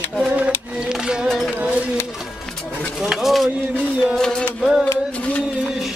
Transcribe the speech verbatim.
Daim yemenmiş